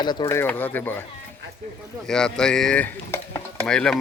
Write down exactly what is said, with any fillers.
थोडे वाढतात ते बघा हे आता हे महिला